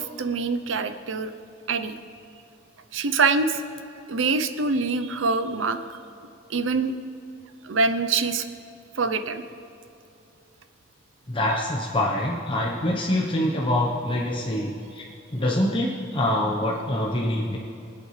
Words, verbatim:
the main character, Addie. She finds ways to leave her mark even when she's forgotten. That's inspiring. Uh, it makes you think about legacy, doesn't it? Uh, what uh, we leave